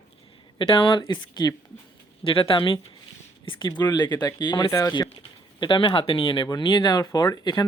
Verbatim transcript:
এটা আমার স্কিপ, যেটাতে আমি স্কিপগুলো লিখে থাকি। এটা হচ্ছে এটা আমি হাতে নিয়ে নেব। নিয়ে যাওয়ার পর এখান